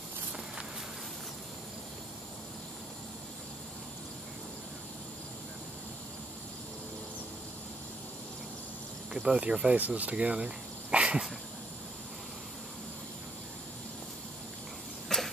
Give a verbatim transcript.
Get both your faces together.